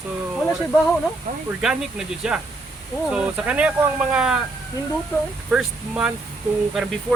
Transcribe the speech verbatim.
So, wala siya baho, no? Organic na dyan siya. Oh, so sa kanya ko ang mga first month to karang before